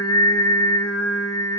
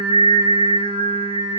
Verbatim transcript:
(no speech)